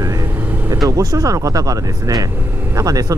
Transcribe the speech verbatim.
えっと、ご視聴者の方からですね、なんかね、そ